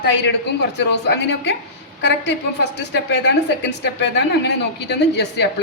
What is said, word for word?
തൈര് എടുക്കും, കുറച്ച് റോസ്, അങ്ങനെയൊക്കെ കറക്റ്റ്. ഇപ്പം ഫസ്റ്റ് സ്റ്റെപ്പ് ഏതാണ്, സെക്കൻഡ് സ്റ്റെപ്പ് ഏതാണ്, അങ്ങനെ നോക്കിയിട്ടൊന്ന് ജസ്റ്റ് അപ്ലൈ